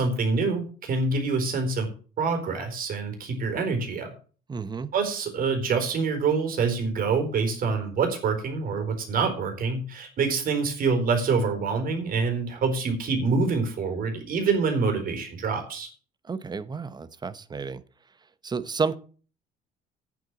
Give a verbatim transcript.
Something new can give you a sense of progress and keep your energy up. Mm-hmm. Plus, adjusting your goals as you go based on what's working or what's not working makes things feel less overwhelming and helps you keep moving forward even when motivation drops. Okay, wow, that's fascinating. So some